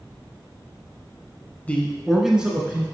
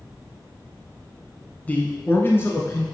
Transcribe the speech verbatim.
The organs of a